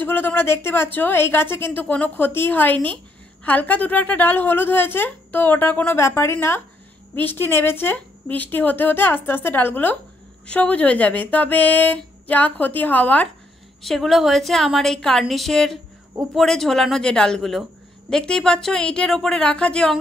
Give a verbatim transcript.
গুলো তোমরা দেখতে পাচ্ছ এই গাছে কিন্তু কোনো ক্ষতি হয়নি। হালকা দুটো একটা ডাল হলুদ হয়েছে, তো ওটা কোনো ব্যাপারই না। বৃষ্টি নেমেছে, বৃষ্টি হতে হতে আস্তে আস্তে ডালগুলো সবুজ হয়ে যাবে। তবে যা ক্ষতি হওয়ার সেগুলো হয়েছে আমার এই কার্নিশের উপরে ঝোলানো যে ডালগুলো দেখতেই পাচ্ছ, ইটের ওপরে রাখা যে অংশ